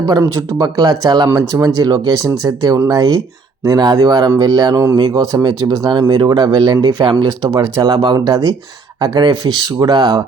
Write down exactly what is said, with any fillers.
పురం చుట్టుపక్కల చాలా మంచి మంచి లొకేషన్స్ అయితే ఉన్నాయి. నేను ఆదివారం వెళ్ళాను, మీకోసమే చూపిస్తున్నాను. మీరు కూడా వెళ్ళండి, ఫ్యామిలీస్తో పాటు చాలా బాగుంటుంది. అక్కడే ఫిష్ కూడా